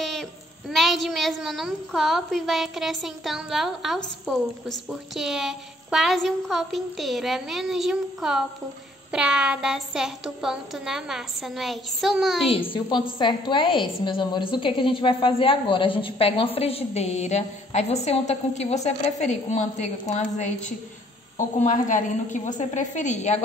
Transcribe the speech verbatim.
mede mesmo num copo e vai acrescentando aos poucos, porque é quase um copo inteiro, é menos de um copo para dar certo ponto na massa, não é isso, mãe? Isso, e o ponto certo é esse, meus amores. O que, que a gente vai fazer agora? A gente pega uma frigideira, aí você unta com o que você preferir, com manteiga, com azeite ou com margarina, o que você preferir. Agora,